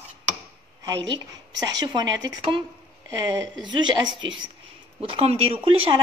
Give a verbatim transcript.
هاي ليك. بصح شوفوا انا عطيت لكم آه زوج استيس، قلت لكم ديروا كلش على